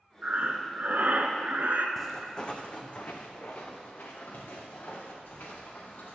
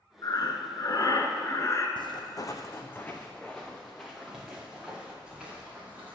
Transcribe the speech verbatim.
(no speech)